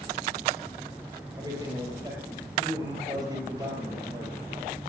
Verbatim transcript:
Everything will affect you and tell you about it.